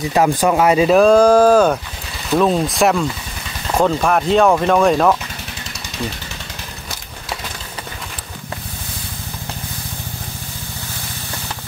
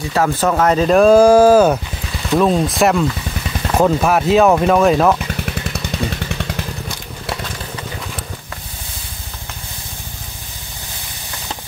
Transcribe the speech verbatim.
ติดตามช่องไอเด้อลุงแซมคนพาเที่ยวพี่น้องเอ้ยเนาะ